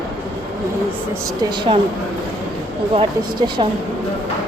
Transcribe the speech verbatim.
Station, Guwahati station.